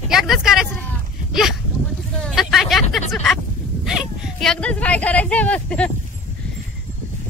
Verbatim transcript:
एकदाच करायचं एकदाच एकदाच फ्राय करायचंय मस्त.